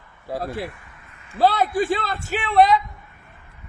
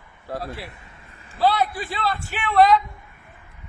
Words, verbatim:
OK， 来，队长，切完。